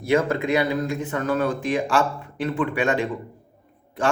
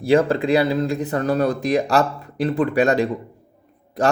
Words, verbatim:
यह प्रक्रिया निम्नलिखित चरणों में होती है। आप इनपुट पहला देखो,